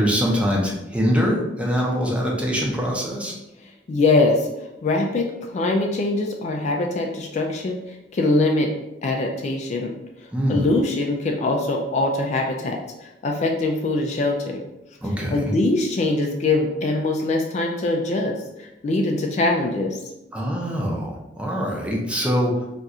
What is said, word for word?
sometimes hinder an animal's adaptation process? Yes, rapid climate changes or habitat destruction can limit adaptation. Hmm, Pollution can also alter habitats, affecting food and shelter. And okay. these changes give animals less time to adjust, leading to challenges. Oh, all right. So